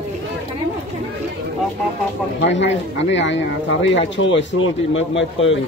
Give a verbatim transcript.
hai hai anh ấy ai à, cà ri hai chua sôi thì mới mới pừng